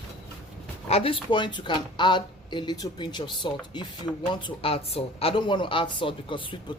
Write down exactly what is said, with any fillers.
At this point, you can add a little pinch of salt if you want to add salt. I don't want to add salt because sweet potato